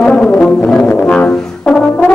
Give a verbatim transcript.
(no speech)